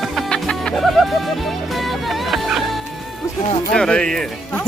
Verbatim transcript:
क्या हो रहा है ये?